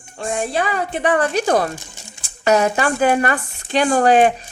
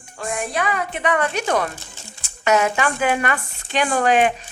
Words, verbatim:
Я кидала відео там, де нас скинули